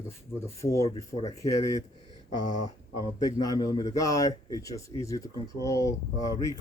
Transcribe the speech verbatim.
with the, with the four before I hit it. Uh, I'm a big nine millimeter guy. It's just easier to control uh, recoil.